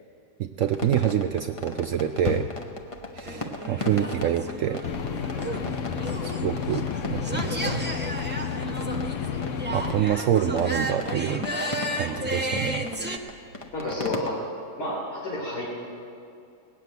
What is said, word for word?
行った時に初めてそこを訪れて、まあ、雰囲気が良くてすごく、あ、こんなソウルもあるんだという感じでしたね。なんかすごい、まあ、後で入